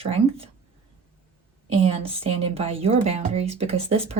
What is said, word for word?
strength and standing by your boundaries, because this person